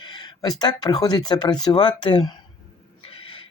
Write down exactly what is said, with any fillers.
Ось так приходиться працювати